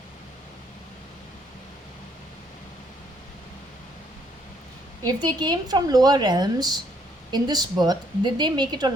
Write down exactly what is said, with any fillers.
If they came from lower realms in this birth, did they make it a